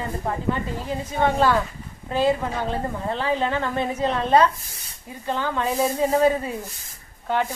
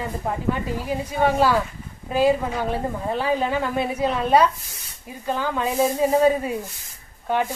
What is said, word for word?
அந்த பாட்டிமா டிவிக்கு என்ன செய்வாங்களா, ப்ரேயர் பண்ணுவாங்களே. இந்த மழைலாம் இல்லைன்னா நம்ம என்ன செய்யலாம்ல இருக்கலாம். மழையில இருந்து என்ன வருது, காட்டு